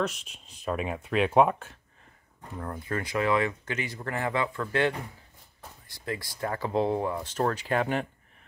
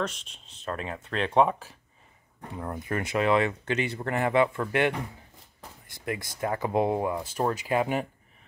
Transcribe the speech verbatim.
First, starting at three o'clock, I'm going to run through and show you all the goodies we're going to have out for bid. This big stackable uh, storage cabinet.